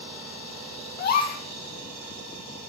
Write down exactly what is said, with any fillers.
(no speech)